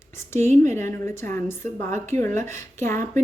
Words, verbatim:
stain വരാനുള്ള chance ബാക്കിയുള്ള ക്യാപ്പിന്